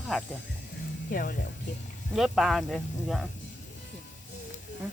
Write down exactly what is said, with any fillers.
ขาดจ้ะเกี่ยวแล้วเก็บเลือดปลาเลยอย่าง